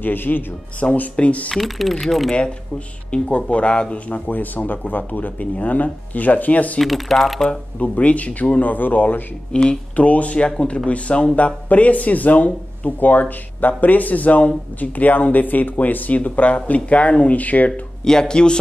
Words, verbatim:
de Egídio são os princípios geométricos incorporados na correção da curvatura peniana, que já tinha sido capa do British Journal of Urology e trouxe a contribuição da precisão do corte, da precisão de criar um defeito conhecido para aplicar no enxerto. E aqui o